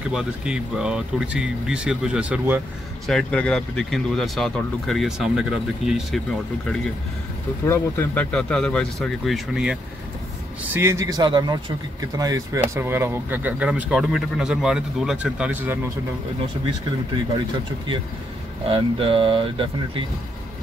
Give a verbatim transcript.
के बाद इसकी थोड़ी सी रीसेल पे जो असर हुआ है। साइड पर अगर आप देखें दो हज़ार सात ऑटो खड़ी है, सामने अगर आप देखें यही शेप में ऑटो खड़ी है, तो थोड़ा बहुत तो इम्पैक्ट आता है, अदरवाइज इस तरह की कोई इशू नहीं है। सीएनजी के साथ आई एम नॉट श्योर कि कितना इस पर असर वगैरह होगा। अगर हम इसके ऑडोमीटर पर नजर मारें तो दो लाख सैंतालीस हज़ार नौ सौ नौ सौ बीस किलोमीटर की गाड़ी चल चुकी है एंड डेफिनेटली